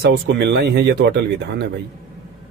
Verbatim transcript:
उसको मिलना ही है, ये तो अटल विधान है भाई।